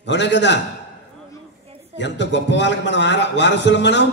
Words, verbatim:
అవునా కదా? ఎంత గొప్ప వాళ్ళకి మనం వారసులం మనం.